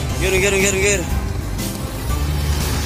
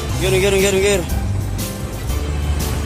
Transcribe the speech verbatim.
Get him, get him, get him, get him.